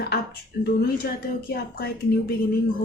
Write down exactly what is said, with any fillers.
आप दोनों ही चाहते हो कि आपका एक न्यू बिगिनिंग हो